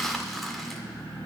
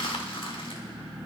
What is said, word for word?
(no speech)